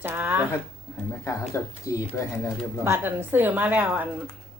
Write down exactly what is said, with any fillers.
จ้าแล้วให้แม่ค้าเขาจะจีบไว้ให้แล้วเรียบร้อยบัตรอันซื้อมาแล้วอัน